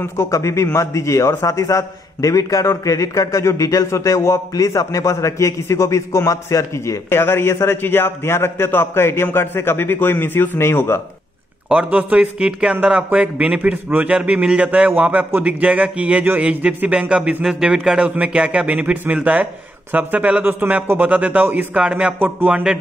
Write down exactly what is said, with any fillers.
उसको कभी भी मत दीजिए। और साथ ही साथ डेबिट कार्ड और क्रेडिट कार्ड का जो डिटेल्स होते हैं वो आप प्लीज अपने पास रखिए, किसी को भी इसको मत शेयर कीजिए। अगर ये सारी चीजें आप ध्यान रखते हैं तो आपका एटीएम कार्ड से कभी भी कोई मिसयूज नहीं होगा। और दोस्तों इस किट के अंदर आपको एक बेनिफिट्स ब्रोचर भी मिल जाता है, वहां पे आपको दिख जाएगा कि ये जो H D F C bank का बिजनेस डेबिट कार्ड है उसमें क्या क्या बेनिफिट्स मिलता है। सबसे पहले दोस्तों मैं आपको बता देता हूँ, इस कार्ड में आपको टू हंड्रेड